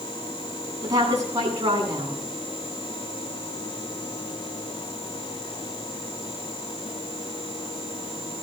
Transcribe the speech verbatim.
The path is quite dry now.